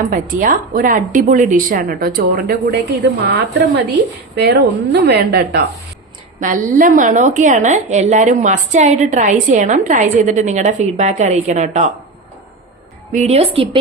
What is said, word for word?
പറ്റിയ ഒരു അടിപൊളി ഡിഷാണ് കേട്ടോ. ചോറിന്റെ കൂടെയൊക്കെ ഇത് മാത്രം മതി, വേറെ ഒന്നും വേണ്ട കേട്ടോ. നല്ല മണമൊക്കെയാണ്. എല്ലാരും മസ്റ്റ് ആയിട്ട് ട്രൈ ചെയ്യണം. ട്രൈ ചെയ്തിട്ട് നിങ്ങളുടെ ഫീഡ്ബാക്ക് അറിയിക്കണം കേട്ടോ. Video skip